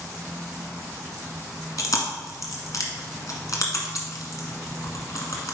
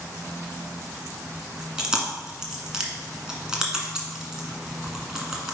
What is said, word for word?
(no speech)